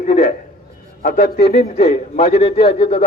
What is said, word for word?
दिली आहे. आता त्यांनी जे माझे नेते अजितदादा